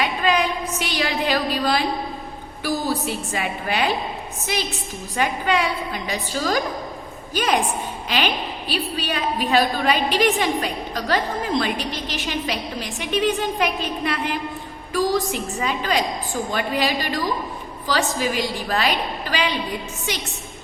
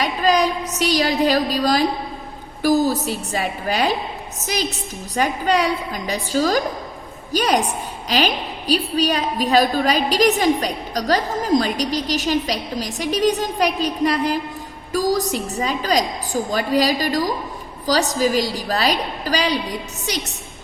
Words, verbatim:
twelve. See here they have given two six are twelve, six twos are twelve. Understood? Yes. And if we are we have to write division fact. अगर हमें multiplication fact में से division fact लिखना है, two six are twelve. So what we have to do? First we will divide twelve with six.